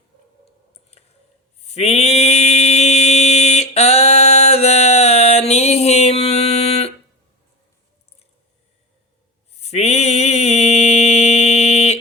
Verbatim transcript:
في آذانهم في